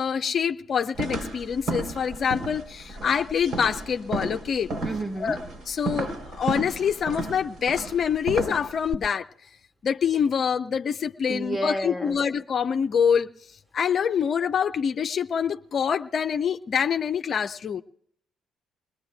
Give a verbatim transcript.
uh, shaped positive experiences. For example, I played basketball, okay? Uh, Mhm. so honestly, some of my best memories are from that. The teamwork, the discipline, working toward Yes. a common goal. I learned more about leadership on the court than any than in any classroom.